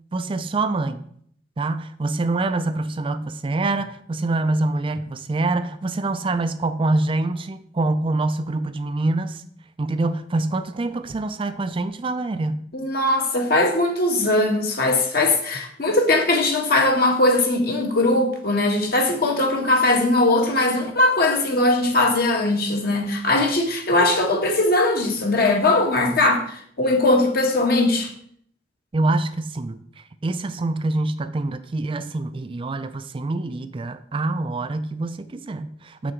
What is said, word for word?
você é só mãe, tá? Você não é mais a profissional que você era, você não é mais a mulher que você era, você não sai mais com, com a gente, com, com o nosso grupo de meninas, entendeu? Faz quanto tempo que você não sai com a gente, Valéria? Nossa, faz muitos anos, faz, faz muito tempo que a gente não faz alguma coisa assim em grupo, né? A gente até se encontrou para um cafezinho ou outro, mas nunca uma coisa assim igual a gente fazia antes, né? A gente, eu acho que eu tô precisando disso, André. Vamos marcar um encontro pessoalmente? Eu acho que assim, esse assunto que a gente tá tendo aqui é assim, e, e olha, você me liga a hora que você quiser. Mas